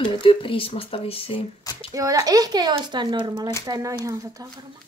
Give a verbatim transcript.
Löytyy Prismasta vissiin. Joo, ja ehkä joistain normaaleista, en ole ihan sata varma.